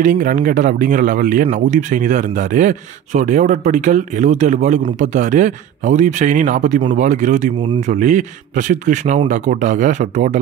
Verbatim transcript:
Leading run getter அப்படிங்கிற லெவல்லையே நவ்தீப் சைனி தான் இருந்தார். ஸோ டேவிட் படிக்கல் எழுபத்தேழு பாலுக்கு முப்பத்தாறு, நவ்தீப் சைனி நாற்பத்தி மூணு பாலுக்கு இருபத்தி மூணுன்னு சொல்லி பிரசித் கிருஷ்ணாவும் டக் அவுட் ஆக ஸோ டோட்டல்